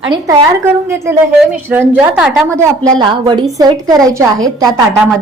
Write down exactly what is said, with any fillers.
आणि तयार करून घेतलेलं हे मिश्रण ज्या ताटामध्ये आपल्याला वडी सेट करायची आहेत त्या ताटामध्ये